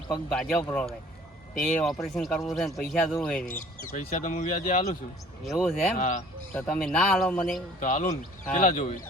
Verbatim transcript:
પગ ભાજ્યો પડો હવે તે ઓપરેશન કરવું છે ને પૈસા જોવે છે. પૈસા તો હું વ્યાજે આલું છું. એવું છે એમ? હા. તો તમે ના હાલો મને તો હાલો ને. કેટલા જોવે?